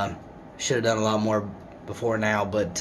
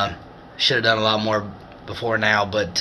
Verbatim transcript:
Should have done a lot more before now, but